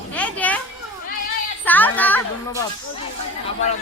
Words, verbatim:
এই যে ধন্যবাদ।